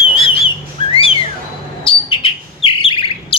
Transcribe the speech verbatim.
(no speech)